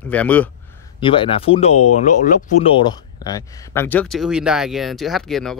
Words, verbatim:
Về mưa. Như vậy là phun đồ, lộ lốc phun đồ rồi. Đấy. Đằng trước chữ Hyundai kia, chữ H kia nó